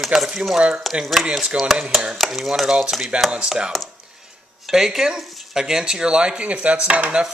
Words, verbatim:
We've got a few more ingredients going in here, and you want it all to be balanced out. Bacon, again to your liking. If that's not enough